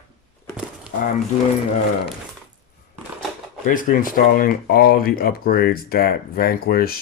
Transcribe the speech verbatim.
I'm doing uh, basically installing all the upgrades that Vanquish